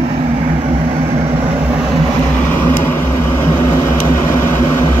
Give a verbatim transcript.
(no speech)